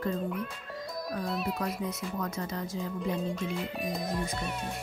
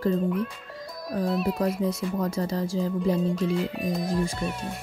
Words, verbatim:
करूँगी बिकॉज़ मैं इसे बहुत ज़्यादा जो है वो ब्लेंडिंग के लिए यूज़ करती हूँ।